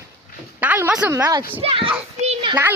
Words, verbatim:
நாலு மாசம் மேல ஆச்சு. நாலு